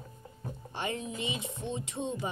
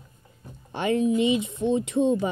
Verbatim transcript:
I need food too, but